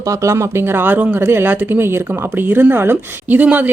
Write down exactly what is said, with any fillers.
பார்க்கலாம் அப்படிங்கிற ஆர்வங்கிறது எல்லாத்துக்குமே இருக்கும். அப்படி இருந்தாலும் இது மாதிரி